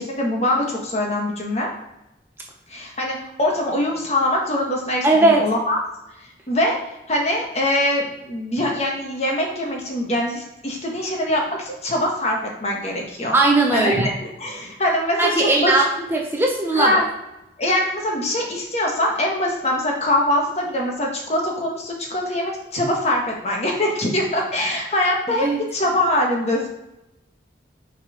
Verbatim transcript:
Kesinlikle bu bana da çok söylenen bir cümle. Hani ortama uyum sağlamak zorundasın, eksik evet. olamaz. Ve hani e, yani yemek yemek için, yani istediğin şeyleri yapmak için çaba sarf etmen gerekiyor. Aynen öyle. Hani mesela her şey elli altı tepsiyle sunulamaz. Yani mesela bir şey istiyorsan en basitinden mesela kahvaltıda bile mesela çikolata konusunda çikolata yemek için çaba sarf etmen gerekiyor. Hayatta hep bir çaba halindesin.